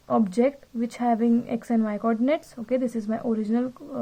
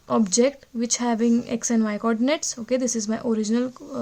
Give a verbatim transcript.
object which having x and y coordinates. Okay, this is my original uh,